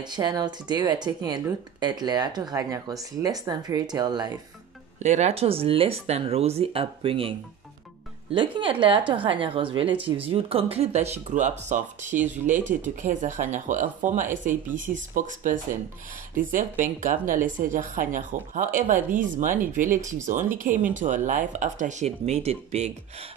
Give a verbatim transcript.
Channel. Today we are taking a look at Lerato Kganyago's less than fairy tale life. Lerato's less than rosy upbringing. Looking at Lerato Kganyago's relatives, you would conclude that she grew up soft. She is related to Kaiser Kganyago, a former S A B C spokesperson, Reserve Bank Governor Lesetja Kganyago. However, these moneyed relatives only came into her life after she had made it big.